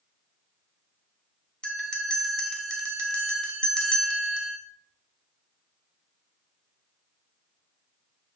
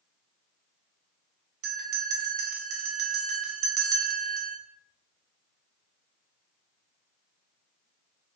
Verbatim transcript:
(no speech)